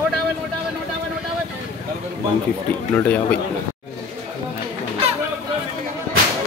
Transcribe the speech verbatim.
one fifty నూట యాభై